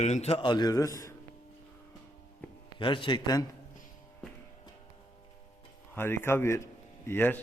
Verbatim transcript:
Görüntü alıyoruz. Gerçekten harika bir yer.